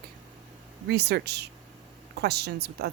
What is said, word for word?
research questions with other